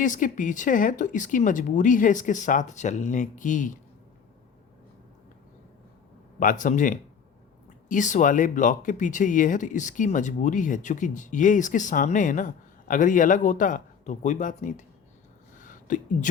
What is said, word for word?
इसके पीछे है तो इसकी मजबूरी है इसके साथ चलने की। बात समझें, इस वाले ब्लॉक के पीछे ये है तो इसकी मजबूरी है, क्योंकि ये इसके सामने है ना, अगर ये अलग होता तो कोई बात नहीं थी। तो